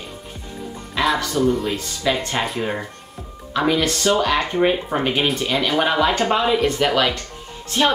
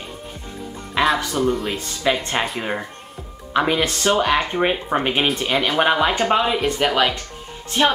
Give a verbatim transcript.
Absolutely spectacular. I mean, it's so accurate from beginning to end. And what I like about it is that, like, see how